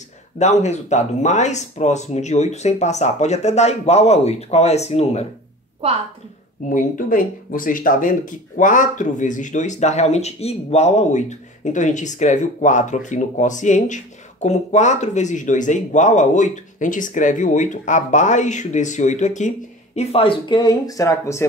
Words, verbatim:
dá um resultado mais próximo de oito sem passar. Pode até dar igual a oito. Qual é esse número? quatro. Muito bem. Você está vendo que quatro vezes dois dá realmente igual a oito. Então, a gente escreve o quatro aqui no quociente. Como quatro vezes dois é igual a oito, a gente escreve o oito abaixo desse oito aqui. E faz o quê, hein? Será que você